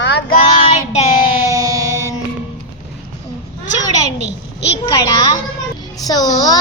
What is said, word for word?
మా గార్డెన్ చూడండి ఇక్కడ. సో